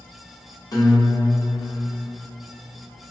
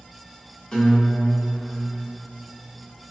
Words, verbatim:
(no speech)